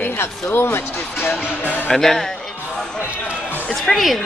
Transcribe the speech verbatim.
We have so much discount. And yeah, then it's, it's pretty